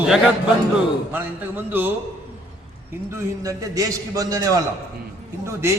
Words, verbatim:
జగద్బంధు. మనం ఇంతకు ముందు హిందూ హిందూ అంటే దేశ్ కి బంధు అనేవాళ్ళం. హిందూ దేశ్